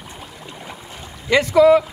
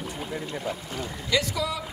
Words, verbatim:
इसको